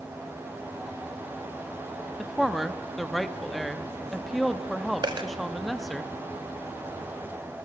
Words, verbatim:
The former, the rightful heir, appealed for help to Shalmaneser.